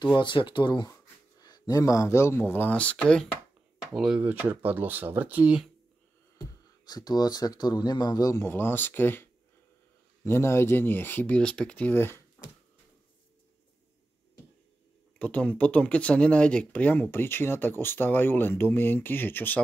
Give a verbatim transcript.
situácia, ktorú nemám veľmi v láske. Olejové čerpadlo sa vrtí. Situácia, ktorú nemám veľmi v láske. Nenájdenie chyby, respektíve potom, potom keď sa nenájde priamo príčina, tak ostávajú len domienky, že čo sa